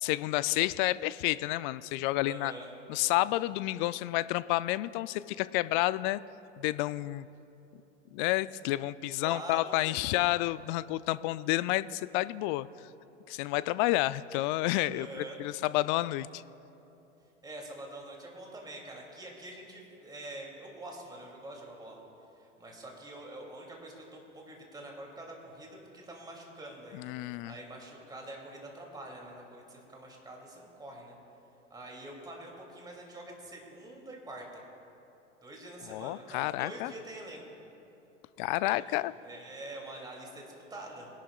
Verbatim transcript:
segunda a sexta é perfeita, né, mano? Você joga ali na, no sábado, domingão você não vai trampar mesmo, então você fica quebrado, né? Dedão, né? Levou um pisão, tal, tá inchado, arrancou o tampão do dedo, mas você tá de boa, porque você não vai trabalhar. Então eu prefiro sabadão à noite. É, sabadão à noite é bom também, cara. Aqui, aqui a gente. É, eu gosto, mano, eu gosto de jogar bola. Mas só que eu, eu, a única coisa que eu tô um pouco evitando agora é por causa da corrida, porque tá me machucando, né? Hum. Aí machucado, aí a corrida atrapalha, né? Na corrida você ficar machucado, você não corre, né? Aí eu parei um pouquinho, mas a gente joga de segunda e quarta. Dois dias na semana. Oh, caraca. Dois dias tem elenco. Caraca. É, uma a lista é disputada.